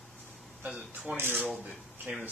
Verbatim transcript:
as a twenty-year-old that came to